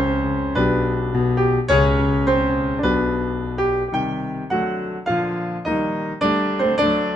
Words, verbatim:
(no speech)